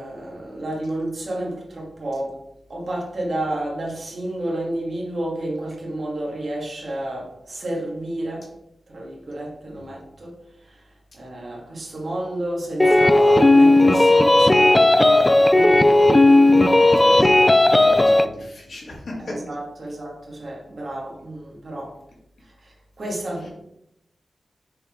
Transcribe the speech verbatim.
La rivoluzione purtroppo o parte da, dal singolo individuo che in qualche modo riesce a servire, tra virgolette lo metto, eh, a questo mondo senza... Esatto, esatto, cioè bravo, mm, però questa